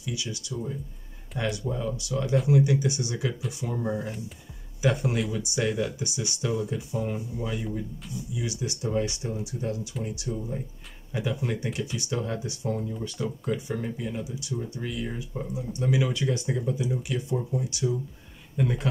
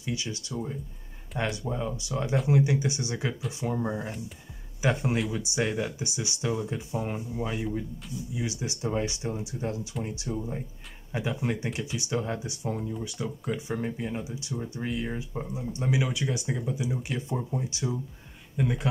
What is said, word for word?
features to it as well. So I definitely think this is a good performer, and definitely would say that this is still a good phone. Why you would use this device still in two thousand twenty-two? Like, I definitely think if you still had this phone, you were still good for maybe another two or three years. But let me, let me know what you guys think about the Nokia four point two in the comments.